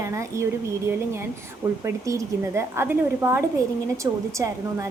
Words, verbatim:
ാണ് ഈ ഒരു വീഡിയോയിൽ ഞാൻ ഉൾപ്പെടുത്തിയിരിക്കുന്നത്. അതിൽ ഒരുപാട് പേരിങ്ങനെ ചോദിച്ചായിരുന്നു